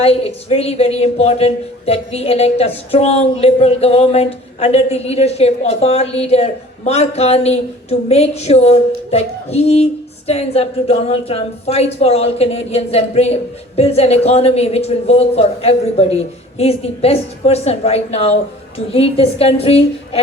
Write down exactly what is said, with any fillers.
It's really very important that we elect a strong Liberal government under the leadership of our leader, Mark Carney, to make sure that he stands up to Donald Trump, fights for all Canadians and bring, builds an economy which will work for everybody. He's the best person right now to lead this country.